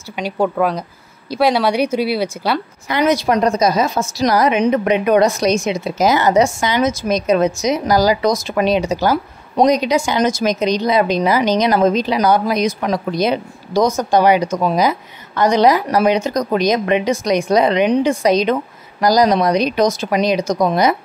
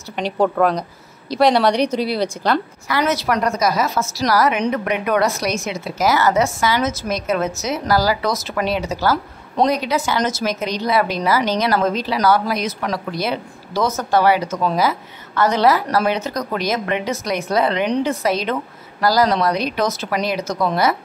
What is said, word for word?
பண்ணி போட்டுருவாங்க. இப்போ இந்த மாதிரி துருவி வச்சுக்கலாம். சாண்ட்விச் பண்ணுறதுக்காக ஃபஸ்ட்டு நான் ரெண்டு ப்ரெட்டோட ஸ்லைஸ் எடுத்திருக்கேன். அதை சாண்ட்விச் மேக்கர் வச்சு நல்லா டோஸ்ட் பண்ணி எடுத்துக்கலாம். உங்கள்கிட்ட சாண்ட்விச் மேக்கர் இல்லை அப்படின்னா நீங்கள் நம்ம வீட்டில் நார்மலாக யூஸ் பண்ணக்கூடிய தோசை தவா எடுத்துக்கோங்க. அதில் நம்ம எடுத்துக்கக்கூடிய ப்ரெட்டு ஸ்லைஸில் ரெண்டு சைடும் நல்லா இந்த மாதிரி டோஸ்ட் பண்ணி எடுத்துக்கோங்க.